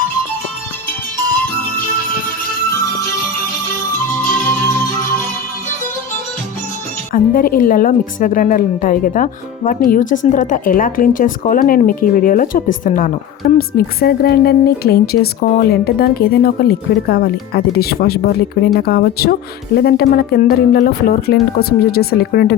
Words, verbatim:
అందరి ఇళ్లలో మిక్సర్ గ్రైండర్లు ఉంటాయి కదా, వాటిని యూజ్ చేసిన తర్వాత ఎలా క్లీన్ చేసుకోవాలో నేను మీకు ఈ వీడియోలో చూపిస్తున్నాను. మనం మిక్సర్ గ్రైండర్ని క్లీన్ చేసుకోవాలి అంటే దానికి ఏదైనా ఒక లిక్విడ్ కావాలి. అది డిష్ వాష్ బార్ లిక్విడ్ అయినా కావచ్చు, లేదంటే మన కింద ఇళ్లలో ఫ్లోర్ క్లీనర్ కోసం యూజ్ చేసే లిక్విడ్ ఉంటుంది